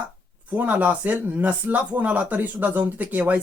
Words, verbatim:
phone आला असेल, नसला फोन आला तरी सुद्धा जाऊन तिथे केवायसी